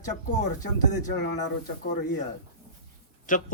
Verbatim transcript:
चकोर चमचे दे चढ़ाना रो चकोर ही है चकोर